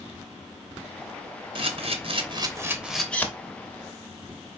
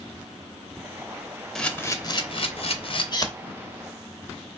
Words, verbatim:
(no speech)